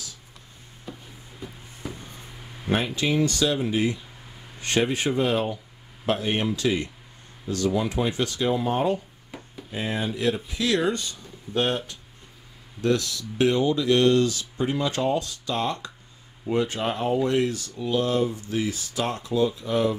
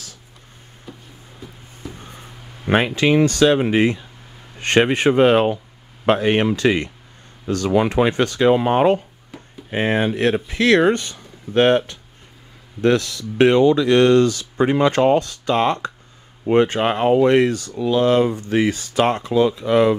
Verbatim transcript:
nineteen seventy Chevy Chevelle by A M T. This is a one twenty-fifth scale model, and it appears that this build is pretty much all stock, which I always love the stock look of